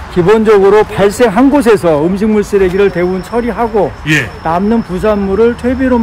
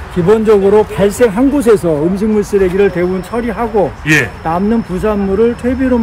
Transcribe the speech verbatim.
기본적으로 발생한 곳에서 음식물 쓰레기를 대부분 처리하고 예. 남는 부산물을 퇴비로